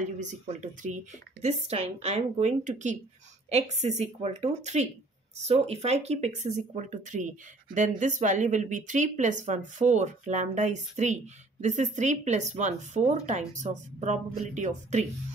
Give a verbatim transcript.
value is equal to three. This time I am going to keep x is equal to three. So if I keep x is equal to three, then this value will be three plus one, four. Lambda is three. This is three plus one, four times of probability of three.